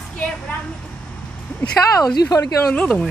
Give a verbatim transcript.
Scared without me. Charles, you want to get on another one.